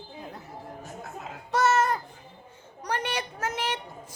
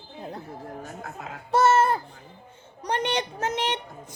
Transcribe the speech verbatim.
Menit-menit